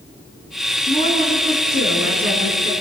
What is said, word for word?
More than fifteen